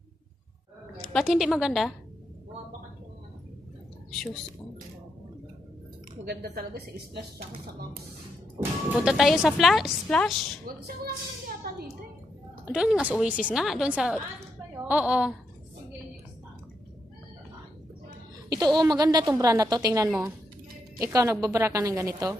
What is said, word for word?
Ba't hindi maganda? Shoes. Maganda talaga sa splash sa sa box. Punta tayo sa flash, splash. Wala na yata dito eh. Doon nga sa Oasis nga, doon sa oo. Ito oh, maganda tong bra na to, tingnan mo. Ikaw nagbabara ka ng ganito.